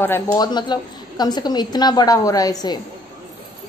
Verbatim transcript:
हो रहा है बहुत, मतलब कम से कम इतना बड़ा हो रहा है इसे।